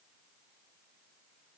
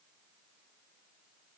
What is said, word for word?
(no speech)